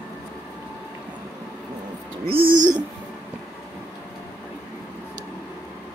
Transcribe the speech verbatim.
Three.